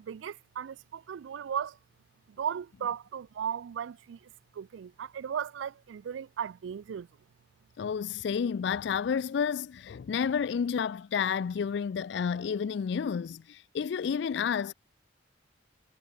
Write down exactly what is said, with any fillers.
biggest unspoken rule was don't talk to mom when she is cooking, and it was like entering a danger zone. Oh, same, but ours was never interrupt dad during the uh, evening news. If you even ask,